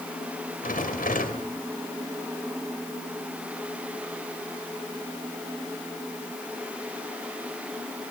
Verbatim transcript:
(no speech)